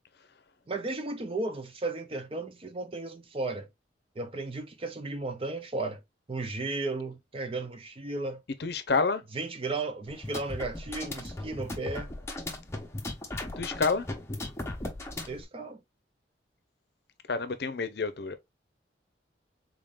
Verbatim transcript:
Mas desde muito novo, eu fui fazer intercâmbio e fiz montanhismo fora. Eu aprendi o que é subir montanha fora. No gelo, carregando mochila. E tu escala? vinte graus, vinte graus negativos, esqui no pé. Tu escala? Eu escalo. Caramba, eu tenho medo de altura.